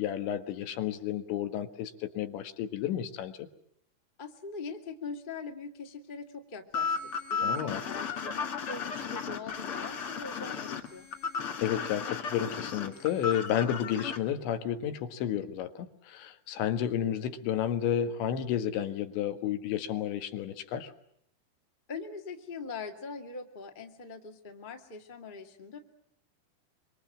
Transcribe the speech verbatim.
yerlerde yaşam izlerini doğrudan tespit etmeye başlayabilir miyiz sence? Aslında yeni teknolojilerle büyük keşiflere çok yaklaştık. Bilim A! insanları gezegen görünümü ve doğal yapıdan ipuçları üretiyor. Evet ya, katılıyorum kesinlikle. Eee, ben de bu gelişmeleri takip etmeyi çok seviyorum zaten. Sence önümüzdeki dönemde hangi gezegen ya da uydu yaşam arayışında öne çıkar? Önümüzdeki yıllarda Europa, Enceladus ve Mars yaşam arayışında